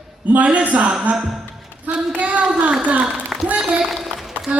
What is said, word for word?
หมายเลขสามครับคำแก้วค่ะจากห้วยเล็กกาฬ